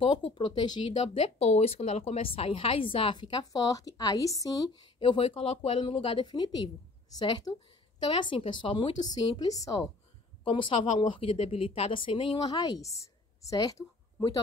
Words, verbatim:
pouco protegida. Depois, quando ela começar a enraizar, ficar forte, aí sim eu vou e coloco ela no lugar definitivo, certo? Então é assim, pessoal, muito simples, ó, como salvar uma orquídea debilitada sem nenhuma raiz, certo? Muito